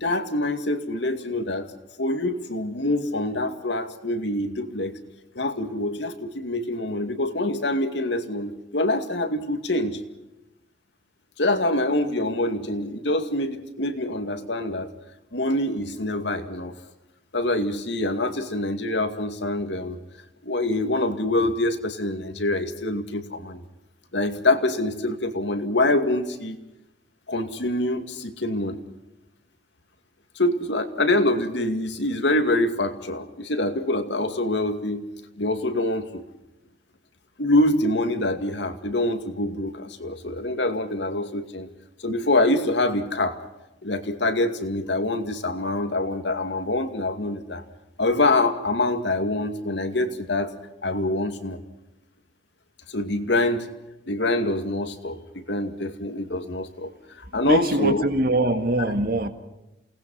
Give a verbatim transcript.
that mindset will let you know that for you to move from that flat to maybe a duplex, you have to do what? You have to keep making more money, because when you start making less money, your lifestyle habit will change. So that's how my own view on money changed. It just made it made me understand that money is never enough. That's why you see an artist in Nigeria often sang, um, one one of the wealthiest person in Nigeria is still looking for money. That if that person is still looking for money, why won't he continue seeking money? So, so at, at the end of the day, you see, it's very, very factual. You see that people that are also wealthy, they also don't want to lose the money that they have. They don't want to go broke as well. So I think that's one thing that's also changed. So before I used to have a cap, like a target to meet. I want this amount, I want that amount. But one thing I've known is that however a- amount I want, when I get to that, I will want more. So the grind, the grind does not stop. The grind definitely does not stop. And Makes you also wanting more and more and more.